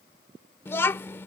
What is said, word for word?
Yes.